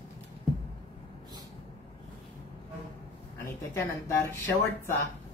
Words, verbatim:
आणि त्याच्यानंतर शेवटचा